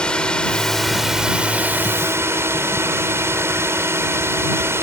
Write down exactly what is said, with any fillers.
(no speech)